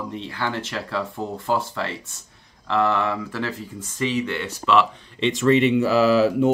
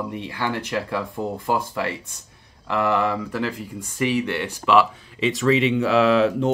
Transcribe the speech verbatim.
on the HANA checker for phosphates. Um, I don't know if you can see this, but it's reading uh,